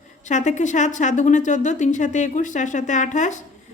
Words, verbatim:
সাত একে সাত, সাত দুগুণে চোদ্দো, তিন সাতে একুশ, চার সাতে আঠাশ,